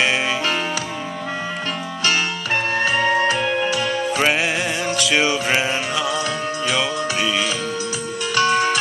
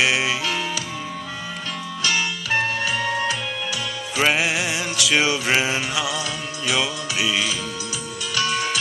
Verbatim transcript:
grandchildren on your knee.